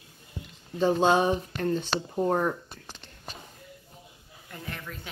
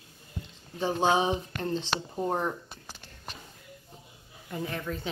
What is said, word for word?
the love and the support and everything.